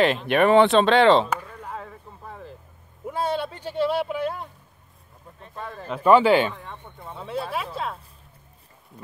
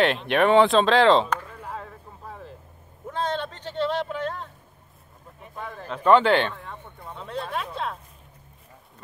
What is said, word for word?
Llevemos un sombrero. Una de las bichas que vaya por allá. ¿Hasta dónde? A media cancha.